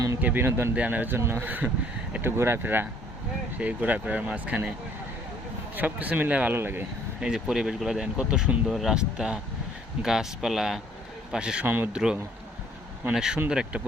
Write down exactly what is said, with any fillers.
মনকে বিনোদন দেওয়ার জন্য একটু ঘোরাফেরা, সেই ঘোরাফেরার মাঝখানে সব কিছু মিলে ভালো লাগে। এই যে পরিবেশগুলো দেখেন কত সুন্দর, রাস্তা, গাছপালা, পাশে সমুদ্র, অনেক সুন্দর একটা